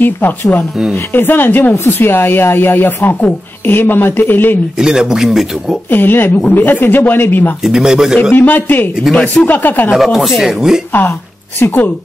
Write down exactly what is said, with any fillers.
partout wana eza na ndie mosusu ya ya ya ya Franco et mama te Hélène Hélène abukimbe toko Hélène abukimbe est-ce que ndie bwana ebima ebima ebima te esuka kaka na concert oui ah siko